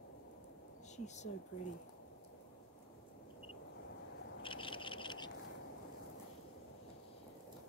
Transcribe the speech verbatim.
She's so pretty.